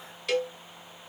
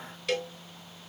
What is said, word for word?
(no speech)